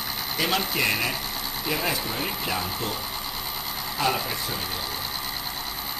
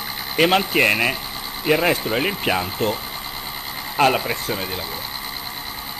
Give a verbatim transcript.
e mantiene il resto dell'impianto alla pressione di lavoro.